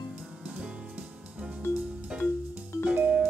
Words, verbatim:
(no speech)